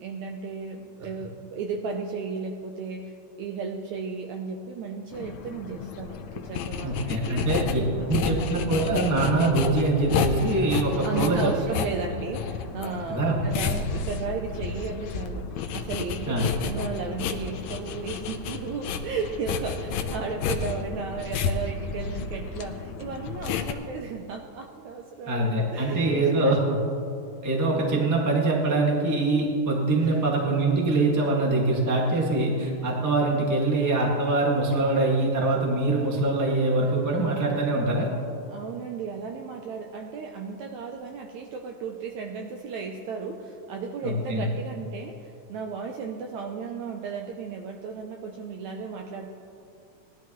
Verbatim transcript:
ఏంటంటే ఆహ్, ఇది పని చెయ్యి, లేకపోతే ఈ హెల్ప్ చెయ్యి అని జెప్పి మంచిగా చెప్తే నేను చేస్తాను కిచెన్‌లో ఓకే. మాత్రం. అంటే ఎప్పుడు చెప్పినా కూడా నాన్న రుచి అని చెప్పేసి ఒక అంత ఫ్లోలో అవసరం చెప్తారు. లేదండి. ఆహ్, కదా! రా ఇక్కడ రా ఇది చెయ్యి అంటే చాలు. అసలు ఏం ఆ! చెప్పకుండా లవంగి వేసుకోవు, వేయించు, ఆడుకుంటామని ఎలాగో ఇంటికెళ్ళినాక ఎట్లా ఇవన్నీ అవసరం లేదు కదా! అనవసరం. అదే. అంటే ఏదో, ఏదో ఒక చిన్న పని చెప్పడానికి పొద్దున్నే పదకొండుకి లేచామన్న దగ్గర స్టార్ట్ చేసి, అత్తవారింటికెళ్ళి, ఆ అత్తవారు ముసలోళ్ళయ్యి, తర్వాత మీరు ముసలోళ్ళయ్యే వరకు కూడా మాట్లాడుతూనే ఉంటారా? అవునండి. అలానే మాట్లాడ అంటే అంత కాదు గానీ అట్‌లీస్ట్ ఒక రెండు, మూడు సెంటెన్సెస్ ఇలా ఇస్తారు. అది కూడా ఎంత ఓకే. గట్టిగా అంటే నా వాయిస్ ఎంత సౌమ్యంగా ఉంటదంటే నేను ఎవరితోనన్నా కొంచెం ఇలాగే మాట్లాడతా